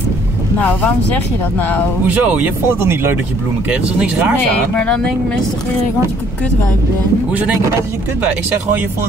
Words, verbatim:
Nou, waarom zeg je dat nou? Hoezo? Je vond het toch niet leuk dat je bloemen kreeg? Er is toch niks raars nee, aan? Nee, maar dan denken mensen toch weer dat ik hartstikke kutwijf ben. Hoezo denken mensen dat je kutwijf? Ik zeg gewoon, je vond